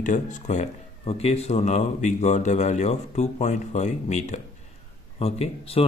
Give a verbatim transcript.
meter square. Okay, so now we got the value of two point five meter. Okay, so